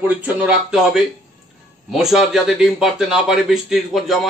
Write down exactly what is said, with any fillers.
পরিচ্ছন্ন রাখতে হবে। মশার যাতে ডিম পাড়তে না পারে বৃষ্টির উপর জমা